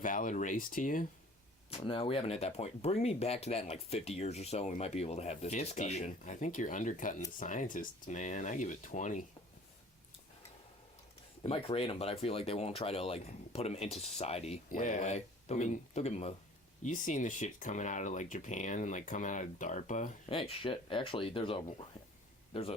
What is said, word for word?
valid race to you? No, we haven't at that point. Bring me back to that in like fifty years or so, and we might be able to have this fifty discussion. I think you're undercutting the scientists, man. I give it twenty. They might create them, but I feel like they won't try to like put them into society right yeah. away. They'll, I mean, they'll give them a... You seen the shit coming out of like Japan and like coming out of DARPA? Hey, shit. Actually, there's a there's a